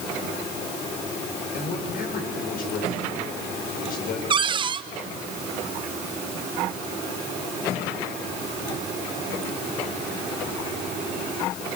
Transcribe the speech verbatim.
And when everything was ready, was laid.